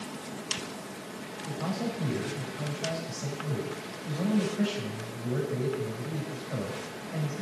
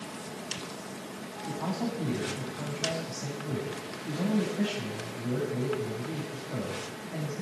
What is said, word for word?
The Apostle Peter, in contrast to Saint Luke, is only a Christian in your faith and belief is first, and